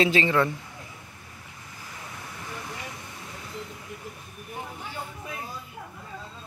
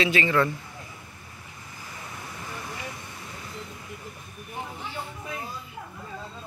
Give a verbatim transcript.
Changing ron.